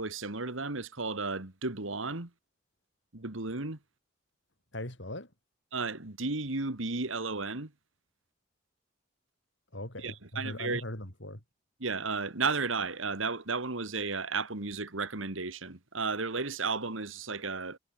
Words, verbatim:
really similar to them is called uh, Dublon. Doubloon. How do you spell it? Uh, D U B L O N. Oh, okay. Yeah, kind I've of very. I've heard of them before. Yeah, uh, neither had I. Uh, that that one was a uh, Apple Music recommendation. Uh, their latest album is just like a